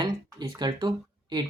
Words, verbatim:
n is equal to eight.